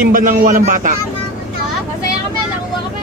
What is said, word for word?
Timba ng walang bata. Masaya kami, nakuha kami.